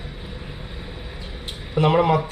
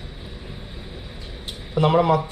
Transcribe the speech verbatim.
നമ്മുടെ മത്തി